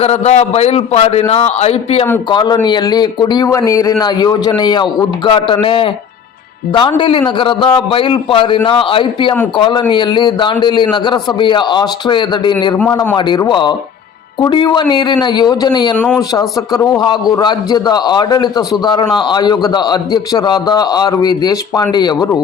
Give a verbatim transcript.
ನಗರದ ಬೈಲ್ಪಾರಿನ ಐಪಿಎಂ ಕಾಲೋನಿಯಲ್ಲಿ ಕುಡಿಯುವ ನೀರಿನ ಯೋಜನೆಯ ಉದ್ಘಾಟನೆ. ದಾಂಡೇಲಿ ನಗರದ ಬೈಲ್ಪಾರಿನ ಐಪಿಎಂ ಕಾಲೋನಿಯಲ್ಲಿ ದಾಂಡೇಲಿ ನಗರಸಭೆಯ ಆಶ್ರಯದಡಿ ನಿರ್ಮಾಣ ಮಾಡಿರುವ ಕುಡಿಯುವ ನೀರಿನ ಯೋಜನೆಯನ್ನು ಶಾಸಕರು ಹಾಗೂ ರಾಜ್ಯದ ಆಡಳಿತ ಸುಧಾರಣಾ ಆಯೋಗದ ಅಧ್ಯಕ್ಷರಾದ ಆರ್ ವಿ ದೇಶಪಾಂಡೆಯವರು